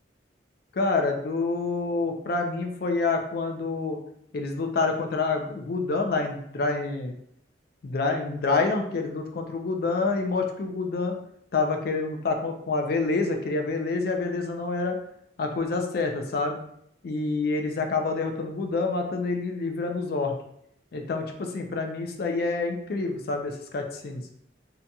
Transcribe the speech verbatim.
Cara, do pra mim foi a quando eles lutaram contra o Gudan lá em Dry, Dry, Dryon, que eles lutam contra o Gudan e mostra que o Gudan tava querendo lutar com, com a Veleza, queria a Veleza e a Veleza não era a coisa certa, sabe? E eles acabam derrotando o Gudan, matando ele e livrando os orcs. Então, tipo assim, pra mim isso daí é incrível, sabe? Essas cutscenes.